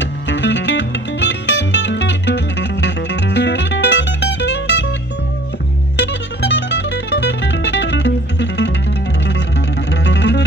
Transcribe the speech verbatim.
(no speech)